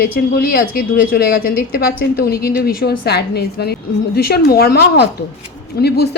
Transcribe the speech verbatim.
পেয়েছেন বলেই আজকে দূরে চলে গেছেন। দেখতে পাচ্ছেন তো উনি কিন্তু ভীষণ স্যাডনেস, মানে ভীষণ মর্মাহত। উনি বুঝতে